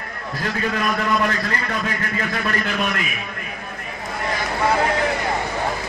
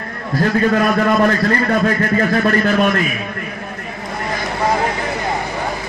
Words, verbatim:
जिंदगी दौरान जनाब अलेक्स सलीम मुदाफे खेटिया से बड़ी मेहरबानी।